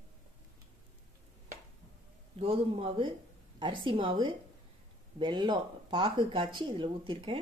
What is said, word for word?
கோதுமை மாவு, அரிசி மாவு, வெல்லம் பாகு காய்ச்சி இதில் ஊற்றிருக்கேன்.